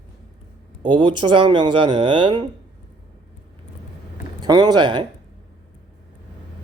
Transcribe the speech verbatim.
오부 추상 명사는 형용사야.